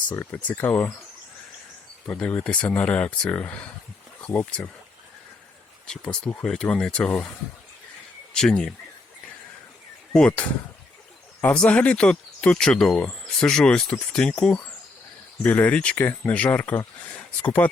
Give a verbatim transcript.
Цікаво подивитися на реакцію хлопців, чи послухають вони цього, чи ні. От. А взагалі-то тут чудово. Сиджу ось тут в тіньку, біля річки, не жарко. Скупати